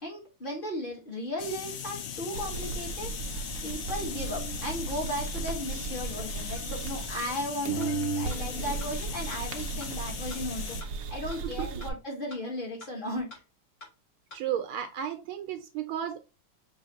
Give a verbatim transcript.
And when the real lyrics are too complicated, people give up and go back to their misheard version. Like, so, no, I want to, I like that version and I will sing that version also. I don't care what is the real lyrics or not. True. I, I think it's because